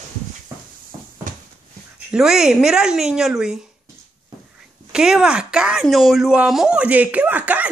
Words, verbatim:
Luis, mira al niño, Luis. ¡Qué bacano, lo amo! Oye, qué bacano.